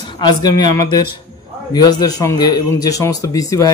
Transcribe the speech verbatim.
আজকে আমি আমাদের ভিউয়ার্সদের সঙ্গে এবং যে সমস্ত বিসি ভাই